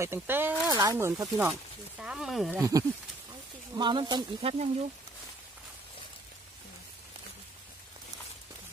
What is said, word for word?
ไปตั้งแต่หลายหมื่นครับพี่น้องสามหมื่นแล้วมามันเป็นอีกครับยังอยู่